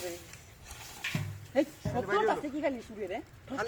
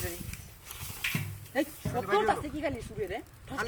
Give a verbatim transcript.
এই সত্তর আছে কি খালি শুরু রে